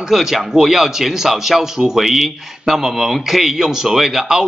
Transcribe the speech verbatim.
课讲过要减少消除回音，那么我们可以用所谓的凹